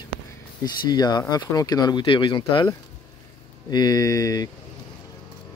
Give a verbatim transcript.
Ici, il y a un frelon qui est dans la bouteille horizontale et